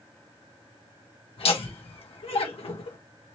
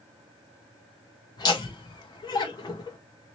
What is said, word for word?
(no speech)